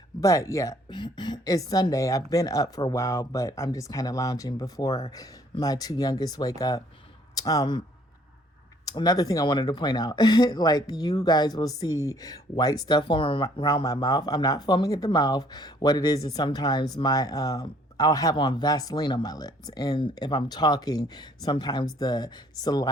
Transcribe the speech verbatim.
But yeah, it's Sunday. I've been up for a while, but I'm just kind of lounging before my two youngest wake up. Um, another thing I wanted to point out, like you guys will see white stuff forming around my mouth. I'm not foaming at the mouth. What it is is sometimes my, um, I'll have on Vaseline on my lips. And if I'm talking, sometimes the saliva